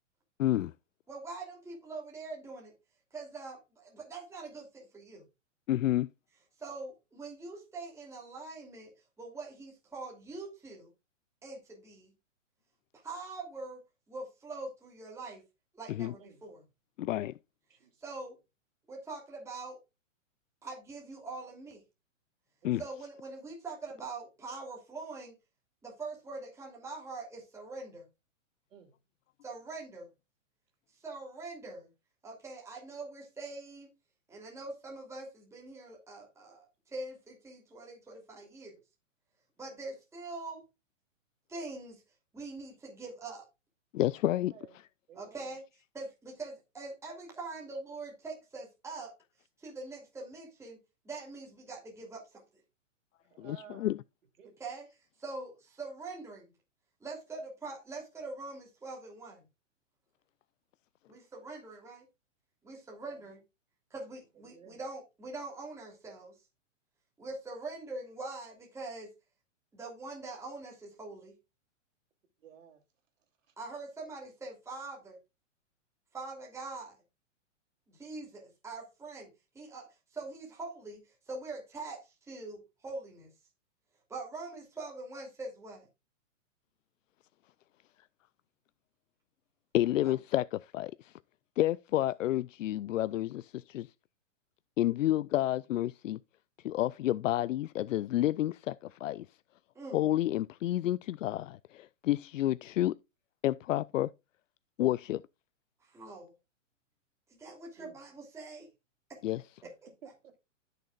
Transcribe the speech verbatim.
Mm. Well, why are them people over there doing it? Because, uh, but that's not a good fit for you. Mm-hmm. So when you stay in alignment with what he's called you to and to be, power will flow through your life like mm-hmm. never before. Right. So we're talking about, I give you all of me. Mm. So when, when we talking about power flowing, the first word that comes to my heart is surrender. Mm. Surrender. Surrender. Okay, I know we're saved, and I know some of us has been here uh, uh, ten, fifteen, twenty, twenty-five years. But there's still things we need to give up. That's right. Okay? Because every time the Lord takes us up to the next dimension, that means we got to give up something. That's right. Okay? So surrendering. Let's go to let's go to Romans twelve and one. We surrendering, right? We surrendering because we, we, we don't we don't own ourselves. We're surrendering. Why? Because the one that owns us is holy. Yeah. I heard somebody say, Father, Father God, Jesus, our friend. He uh, so he's holy. So we're attached to holiness. But Romans twelve and one says what? A living sacrifice. Therefore, I urge you, brothers and sisters, in view of God's mercy, to offer your bodies as a living sacrifice, mm. holy and pleasing to God. This is your true and proper worship. Oh, is that what your Bible say? Yes.